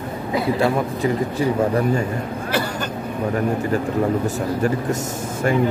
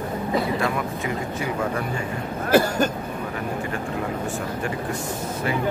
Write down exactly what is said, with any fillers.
Kita mah kecil-kecil badannya ya. Badannya tidak terlalu besar, jadi kesenggol.